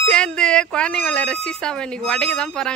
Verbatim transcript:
சேர்ந்து குழந்தைங்கள ரசிசாவை இன்னைக்கு உடைக்க தான் போறாங்க.